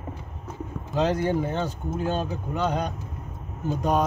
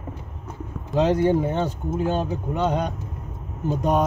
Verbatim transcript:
guys ये नया school यहाँ पे खुला है मदार